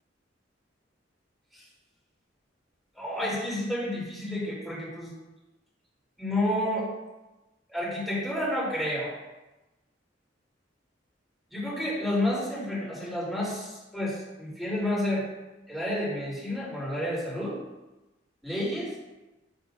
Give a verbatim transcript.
No, es que eso está bien difícil de que, porque pues no, arquitectura no creo. Yo creo que las más desenfren- o sea, las más, pues, infieles van a ser el área de medicina, bueno, el área de salud, leyes